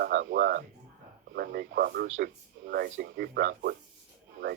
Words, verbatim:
ถ้าหากว่ามันมีความรู้สึกในสิ่งที่ปรากฏใน